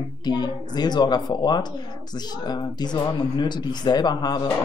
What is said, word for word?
die Seelsorger vor Ort, dass ich äh, die Sorgen und Nöte, die ich selber habe,